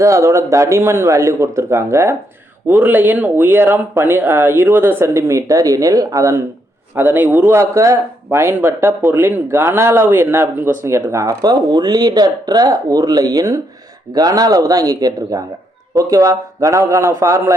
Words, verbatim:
அதோட தடிமன் வேல்யூ கொடுத்துருக்காங்க. உருளையின் உயரம் பனி இருபது சென்டிமீட்டர் எனில் அதன் அதனை உருவாக்க பயன்பட்ட பொருளின் கன அளவு என்ன அப்படின்னு கொஸ்டின் கேட்டிருக்காங்க. அப்போ உள்ளீடற்ற உருளையின் கன அளவு தான் இங்கே கேட்டிருக்காங்க. ஓகேவா? கனவுக்கான ஃபார்முலா